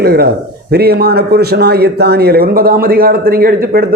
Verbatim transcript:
பெரியமான புருஷனாகிய தானியேலை ஒன்பதாம் அதிகாரத்தை நீங்க எடுத்து